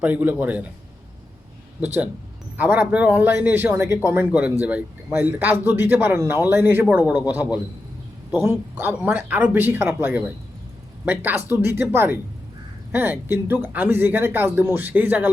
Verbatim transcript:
এগুলো করে এরা, বুঝছেন। আবার আপনারা অনলাইনে এসে অনেকে কমেন্ট করেন যে ভাই কাজ তো দিতে পারেন না, অনলাইনে এসে বড় বড় কথা বলেন, তখন মানে আরও বেশি খারাপ লাগে ভাই। ভাই কাজ তো দিতে পারি, হ্যাঁ, কিন্তু আমি যেখানে কাজ দেবো সেই জায়গা